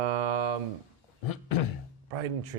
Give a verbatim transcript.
Um, Brayden